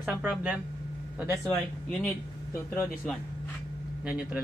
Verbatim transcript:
some problem. So that's why you need to throw this one. Then neutral.